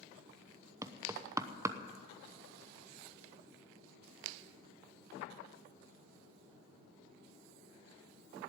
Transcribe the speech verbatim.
(no speech)